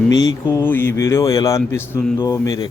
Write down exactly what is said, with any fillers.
మీకు ఈ వీడియో ఎలా అనిపిస్తుందో మీరు